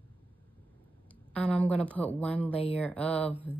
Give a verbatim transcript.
And I'm going to put one layer of